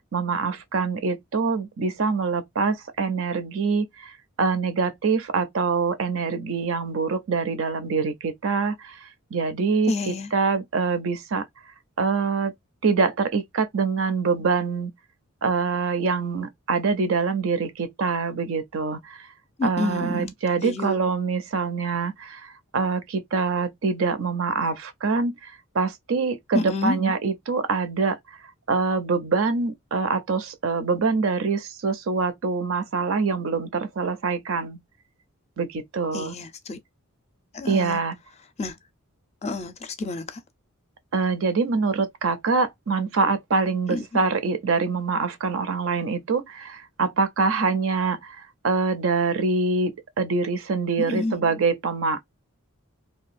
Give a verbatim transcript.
Memaafkan itu bisa melepas energi, eee, negatif atau energi yang buruk dari dalam diri kita. Jadi Iya iya. kita, eee, bisa, eee, tidak terikat dengan beban, eee, yang ada di dalam diri kita, begitu. Mhm Eee, mhm, jadi setuju. kalau misalnya, eee, kita tidak memaafkan, pasti ke Mhm. depannya itu ada, eee, beban, eee, atau s eee, beban dari sesuatu masalah yang belum terselesaikan, begitu. Iya, setuju. Heeh. Iya. Nah heeh, terus gimana, Kak? Eee, jadi menurut Kakak, manfaat paling Mhm. besar i dari memaafkan orang lain itu, apakah hanya, eee, dari, eee, diri sendiri Mhm. sebagai pema